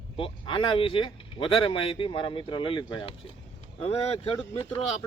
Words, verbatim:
તો આના વિશે વધારે માહિતી મારા મિત્ર લલિતભાઈ આપશે. હવે ખેડૂત મિત્રો